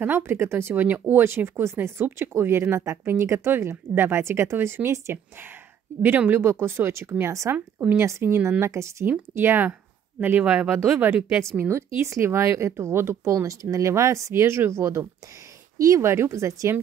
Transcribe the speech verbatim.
канал. Приготовим сегодня очень вкусный супчик. Уверена, так вы не готовили. Давайте готовить вместе. Берем любой кусочек мяса. У меня свинина на кости. Я наливаю водой, варю пять минут и сливаю эту воду полностью. Наливаю свежую воду. И варю затем